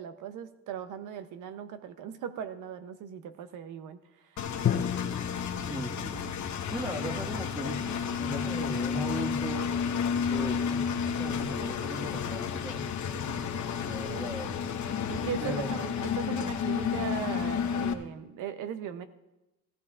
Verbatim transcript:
la pasas trabajando y al final nunca te alcanza para nada. No sé si te pasa igual. Sí, sí, la verdad es como que ya se me olvidó mucho, eh, ¿Estás en una clínica? eh, ¿Eres biomédico?